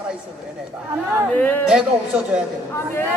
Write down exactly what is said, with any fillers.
살아있어줘야 내가. 내가 없어져야 돼.